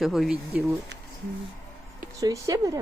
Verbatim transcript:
цього відділу. Що, іще беремо?